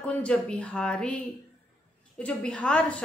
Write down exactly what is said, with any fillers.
कुंज बिहारी, ये जो बिहार